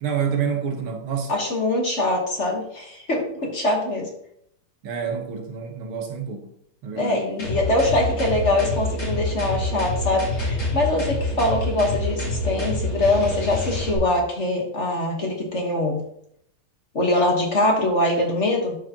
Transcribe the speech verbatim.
Não, eu também não curto, não. Nossa, Acho muito chato, sabe? Muito chato mesmo. é, eu não curto, não, não gosto nem um pouco, na verdade. É, e até o Shrek que é legal, eles conseguiram deixar chato, sabe? Mas você que falou que gosta de suspense, drama, você já assistiu a, aque- a- aquele que tem o, o Leonardo DiCaprio, A Ilha do Medo?